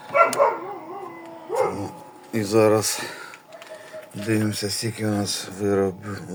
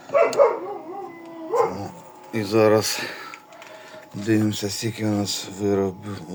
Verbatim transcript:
І зараз дивимося, скільки у нас виробів.